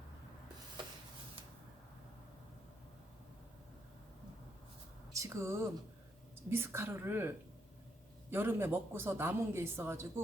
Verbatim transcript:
지금 미숫가루를 여름에 먹고서 남은 게 있어가지고